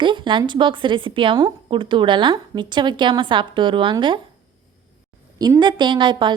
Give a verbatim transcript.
ஸ்டூடெண்ட்ஸ்க்கு lunch box ரெசிப்பியாகவும் கொடுத்து விடலாம். மிச்சம் வைக்காமல் சாப்பிட்டு வருவாங்க. இந்த தேங்காய் பால்